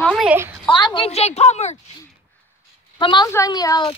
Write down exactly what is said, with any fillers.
Mommy, oh, I'm getting Jake Palmer. My mom's buying me a